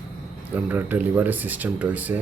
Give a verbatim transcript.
আমরা ডেলিভারি সিস্টেমটা হয়েছে